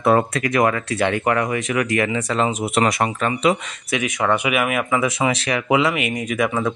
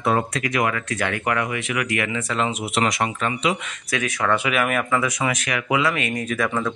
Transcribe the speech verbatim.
তরফ থেকে যে অর্ডারটি জারি করা হয়েছিল ডিআরএস অ্যালাউন্স ঘোষণা সংক্রান্ত, সেটি সরাসরি আমি আপনাদের সঙ্গে শেয়ার করলাম। এই নিয়ে যদি আপনাদের